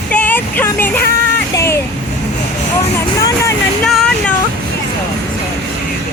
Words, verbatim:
Says coming hard day. Oh no no no no no no.